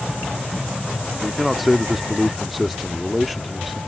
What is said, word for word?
You cannot say that this pollution exists in relation to this.